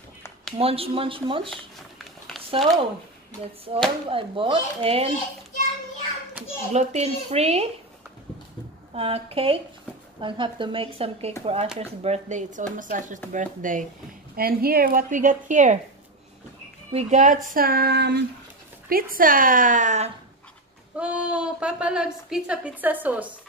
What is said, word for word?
munch, munch, munch. So, that's all I bought. And gluten-free uh, cake. I'll have to make some cake for Asher's birthday. It's almost Asher's birthday. And here, what we got here? We got some pizza. Oh, Papa loves pizza, pizza sauce.